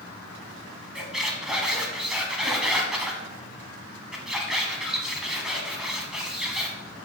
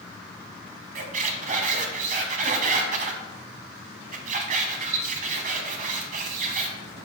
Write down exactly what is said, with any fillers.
(no speech)